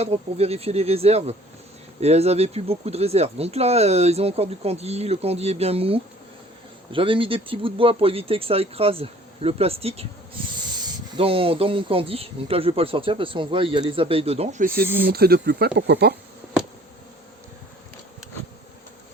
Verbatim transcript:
pour vérifier les réserves et elles avaient plus beaucoup de réserves. Donc là euh, ils ont encore du candy, le candy est bien mou. J'avais mis des petits bouts de bois pour éviter que ça écrase le plastique dans, dans mon candy. Donc là je vais pas le sortir parce qu'on voit il y a les abeilles dedans. Je vais essayer de vous montrer de plus près, pourquoi pas.